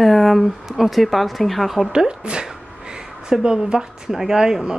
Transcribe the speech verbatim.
Um, och typ allting här har dött. Så jag behöver vattna grejerna.